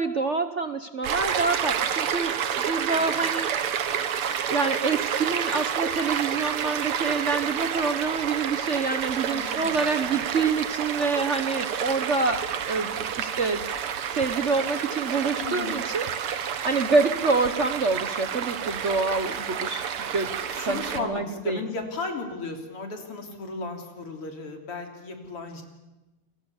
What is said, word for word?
Doğal tanışmalar daha tatlı. Çünkü burada hani yani eskinin aslında televizyonlardaki evlendirme programı gibi bir şey. Yani bilinçli olarak gittiğin için ve hani orada e, işte sevgili olmak için buluştuğun için hani garip bir ortam da oluşuyor. Tabii ki doğal buluş, Şunu sormak tanışmamak istiyorum. Hani değil. yapay mı buluyorsun orada sana sorulan soruları, belki yapılan